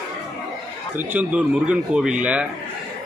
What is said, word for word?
திருச்செந்தூர் முருகன் கோவிலில்